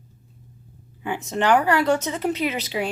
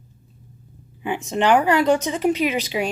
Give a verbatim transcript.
Alright, so now we're going to go to the computer screen.